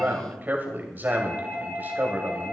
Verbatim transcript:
carefully examined it and discovered on